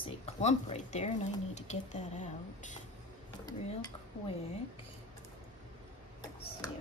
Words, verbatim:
a clump right there, and I need to get that out real quick. Let's see.